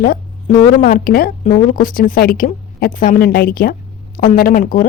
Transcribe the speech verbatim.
നൂറ് മാർക്കിന് നൂറ് ക്വസ്റ്റ്യൻസ് ആയിരിക്കും എക്സാമിന് ഉണ്ടായിരിക്കുക. ഒന്നര മണിക്കൂർ